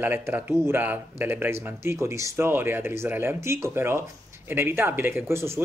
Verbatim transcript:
la letteratura dell'ebraismo antico, di storia dell'Israele antico, però è inevitabile che in questo suo